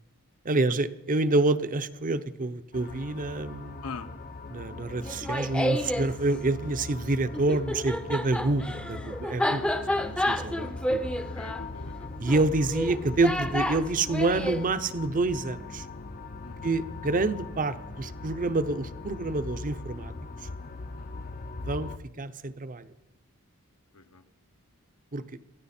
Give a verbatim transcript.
Aliás, eh, eu ainda ontem, acho que foi ontem que eu, que eu vi na, Hã. na- nas redes sociais, My um senhor, foi, anus. ele tinha sido diretor, não sei de quê, da Google, da Google, é Google, se chama assim, salvo erro. Brilliant that. E ele dizia que dentro That de, ele that's disse um ano, no brilliant. máximo dois anos, Uhum. que grande parte dos programadores, os programadores informáticos vão ficar sem trabalho. Pois vão. Porque